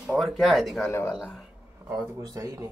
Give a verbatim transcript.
और क्या है दिखाने वाला, और तो कुछ सही नहीं।